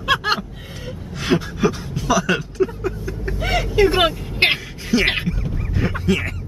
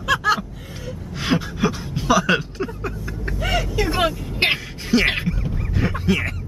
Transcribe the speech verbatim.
What? You're going... Yeah. Yeah.